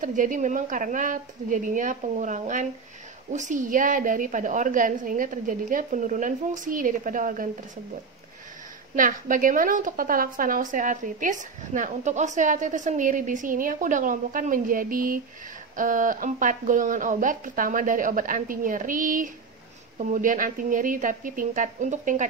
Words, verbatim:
terjadi memang karena terjadinya pengurangan usia daripada organ, sehingga terjadinya penurunan fungsi daripada organ tersebut. Nah, bagaimana untuk tata laksana osteoartritis? Nah, untuk osteoartritis sendiri di sini aku udah kelompokkan menjadi e, empat golongan obat. Pertama dari obat anti nyeri, kemudian anti nyeri tapi tingkat untuk tingkat